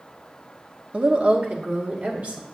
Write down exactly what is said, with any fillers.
A little oak had grown ever so